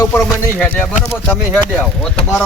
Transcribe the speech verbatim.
ઉપર મને હેડ્યા બરોબર, તમે હેડ્યા હો તમારો